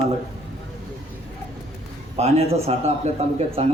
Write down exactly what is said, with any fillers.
पाण्याचा साठा आपल्या तालुक्यात चांगला